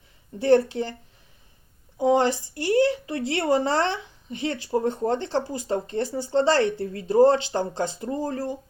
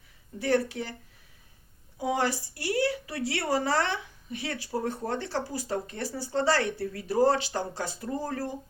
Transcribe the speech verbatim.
дирки. Ось, і тоді вона, гірч повиходить, капуста вкисне, складаєте в відро, чи там в каструлю.